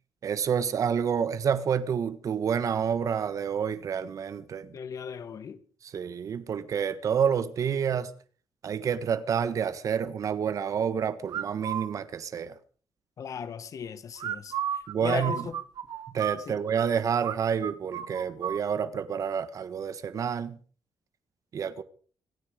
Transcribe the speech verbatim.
Eso es algo, esa fue tu, tu buena obra de hoy realmente. del día de hoy. Sí, porque todos los días hay que tratar de hacer una buena obra por más mínima que sea. Claro, así es, así es. Mira, Bueno, Cristo, te, te sí. voy a dejar, Javi, porque voy ahora a preparar algo de cenar y a